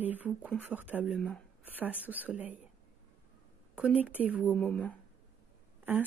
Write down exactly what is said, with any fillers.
Installez-vous confortablement face au soleil. Connectez-vous au moment.